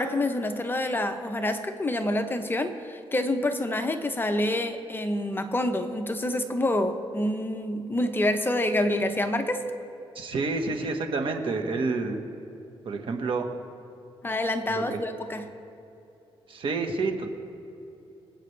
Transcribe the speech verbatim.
Que mencionaste lo de la hojarasca, que me llamó la atención, que es un personaje que sale en Macondo, entonces es como un multiverso de Gabriel García Márquez. Sí, sí, sí, exactamente. Él, por ejemplo, Adelantado lo a su que... época. Sí, sí,